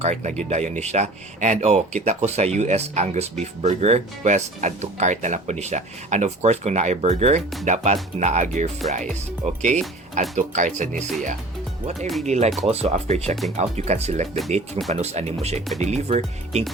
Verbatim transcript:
cart na gyud dayon ni siya. And oh, kita ko sa U S Angus beef burger, quest add to cart na lang po ni siya. And of course, kung naay burger, dapat naa gear fries. Okay? Add to cart sa ni siya. What I really like also after checking out, you can select the date kung kanus ani mo siya ipa-deliver.